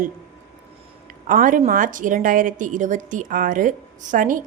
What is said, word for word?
ஆறு மார்ச் இரண்டாயிரத்தி இருபத்தி ஆறு சனி